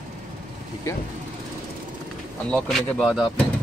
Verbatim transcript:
ठीक है। अनलॉक करने के बाद आपने